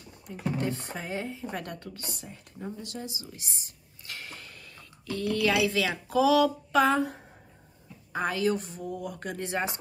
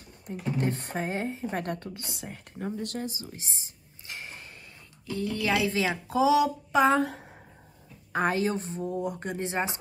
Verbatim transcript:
Tem que ter fé e vai dar tudo certo, em nome de Jesus. E aí vem a copa, aí eu vou organizar as